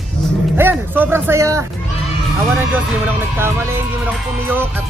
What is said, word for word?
Ayan, sobrang saya. Awa ng Diyos, hindi mo na ako nagkamali, hindi mo na ako pumiyok at